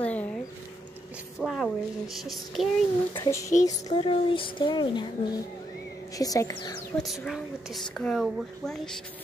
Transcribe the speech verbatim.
There is flowers, and she's scaring me because she's literally staring at me. She's like, what's wrong with this girl? Why is she